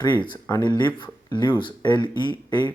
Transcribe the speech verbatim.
trees आणि leaf leaves L E A